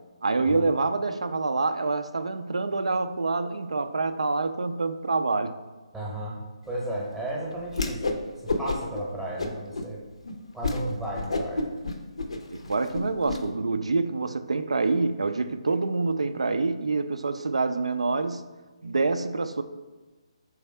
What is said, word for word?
Aí eu ia, levava, deixava ela lá, ela estava entrando, olhava pro lado, então a praia tá lá, eu tô entrando pro trabalho. Aham, uhum. Pois é, é exatamente isso. Você passa pela praia, né? Você quase não vai na praia. Fora que o negócio, o dia que você tem pra ir, é o dia que todo mundo tem pra ir, e o pessoal de cidades menores desce pra sua